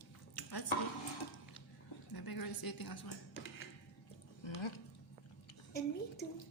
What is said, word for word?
Let's see. Baby girl is eating as well. Mm. And me too.